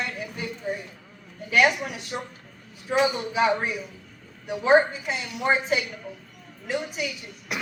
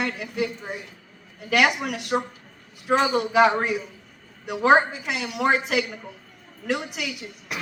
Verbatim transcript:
in fifth grade, and that's when the str- struggle got real. The work became more technical. New teachers,